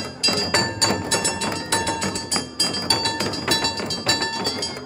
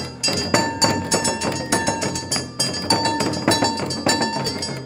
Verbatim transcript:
(no speech)